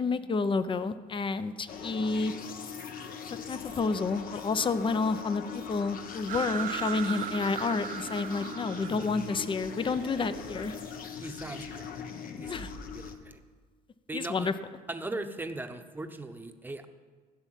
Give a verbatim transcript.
make you a logo, and he took my proposal, but also went off on the people who were showing him A I art and saying, like, no, we don't want this here. We don't do that here. He sounds great. He sounds really great. He's you know, wonderful. Another thing that unfortunately A I